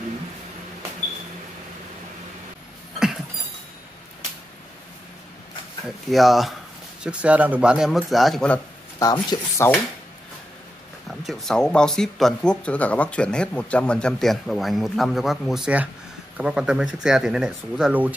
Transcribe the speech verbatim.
Thì uh, chiếc xe đang được bán em mức giá chỉ có là tám triệu sáu. tám triệu sáu bao ship toàn quốc cho tất cả các bác chuyển hết một trăm phần trăm tiền và bảo hành một năm cho các bác mua xe. Các bác quan tâm đến chiếc xe thì liên hệ số Zalo